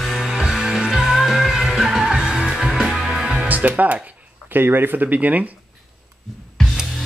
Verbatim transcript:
Step back. Okay, you ready for the beginning?